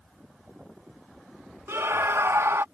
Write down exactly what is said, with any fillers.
(no speech)